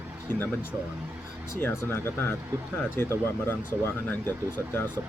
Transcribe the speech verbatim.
ทินบัญชรชิยาสนากตาพุทธาเชตวามรังสวาหนังจตุสัจจาส